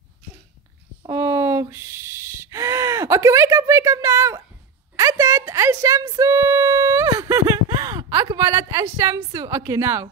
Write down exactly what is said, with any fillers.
Oh, shh. Okay, wake up, wake up now. أتت الشمس. أقبلت الشمس. Okay, now.